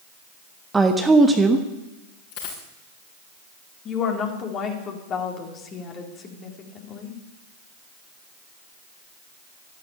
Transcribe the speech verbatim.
I told you. You are not the wife of Baldos, he added significantly.